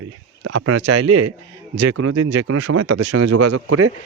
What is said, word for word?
আপনারা চাইলে যে কোনো দিন যে কোনো সময় তাদের সঙ্গে যোগাযোগ করে